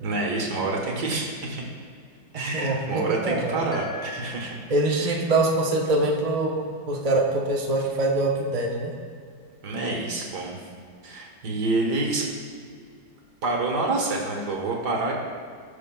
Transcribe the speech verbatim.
Não é isso? Uma hora tem que. Uma hora tem que parar. Eles tinham que dar os conselhos também pro, pros cara, pro pessoal que faz The Walking Dead, né? Não é isso, bom. E eles parou na hora certa, né? Falou, vou parar